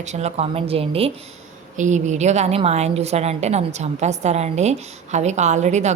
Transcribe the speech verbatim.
సెక్షన్లో కామెంట్ చేయండి. ఈ వీడియో కానీ మా ఆయన చూసాడంటే నన్ను చంపేస్తారండి. హవికి ఆల్రెడీ